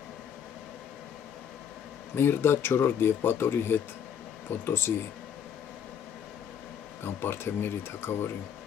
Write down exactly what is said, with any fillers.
Մեհրդադ չորրորդ Եվպատորի հետ Պոնտոսի կամ Պարթևների թագավորին